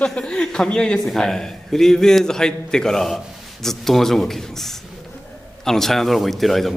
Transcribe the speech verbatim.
噛み合いですね、はいはい、フリーベース入ってからずっと同じ音楽聴いてます。あのチャイナドラゴン行ってる間も